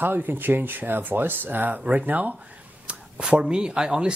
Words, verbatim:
how you can change uh, voice uh, right now. For me, I only